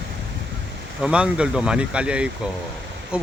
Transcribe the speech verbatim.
어망들도 많이 깔려 있고